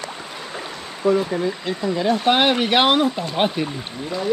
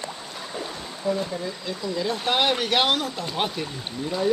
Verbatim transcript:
Con lo que me, el cangrejero está abrigado no está fácil. Mira.